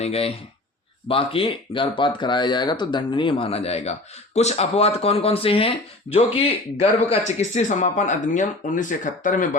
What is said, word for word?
गए हैं, बाकी गर्भपात कराया जाएगा तो दंडनीय माना जाएगा। कुछ अपवाद कौन कौन से हैं जो कि गर्भ का चिकित्सीय समापन अधिनियम उन्नीस सौ इकहत्तर में